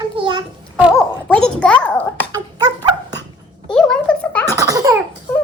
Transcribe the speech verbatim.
I'm here. Oh, where did you go? I got up. Ew, why do you look so bad?